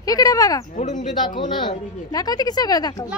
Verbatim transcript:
इकडे बघा. पुढून बी दाखव ना. दाखवते की सगळं दाखव.